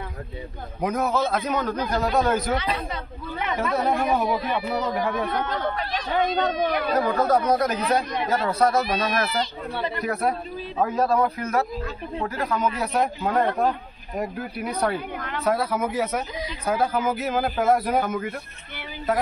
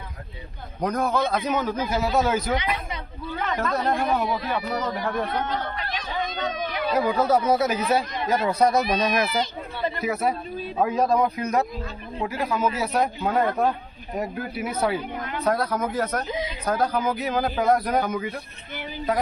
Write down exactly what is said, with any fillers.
বন্ধুসকল আজি মই নতুন খেল এটা লৈছোঁ খেলটো এনেধৰণৰ হ'ব কি আপোনালোকক দেখা দি আছোঁ এই বটলটো আপোনালোকে দেখিছে ইয়াত ৰচা এডাল বন্ধা হৈ আছে ঠিক আছে আৰু ইয়াত আমাৰ ফিল্ডত প্ৰতিটো সামগ্ৰী আছে মানে এটা এক দুই তিনি চাৰি চাৰিটা সামগ্ৰী আছে চাৰিটা সামগ্ৰী মানে পেলাই যোনে সামগ্ৰীটো